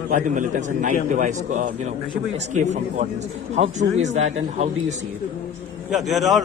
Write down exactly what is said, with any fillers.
by the militants and night device, uh, you know, to escape from cordons. How true is that, and how do you see it? Yeah, there are